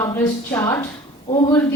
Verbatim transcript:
progress chart over the